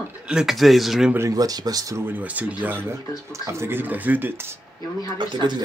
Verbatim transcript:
Look, there is remembering what he passed through when he was still younger. After getting the few dates. After getting